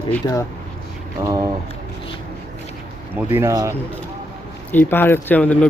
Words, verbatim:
এইটা মদিনা, এই পাহাড় হচ্ছে আমাদের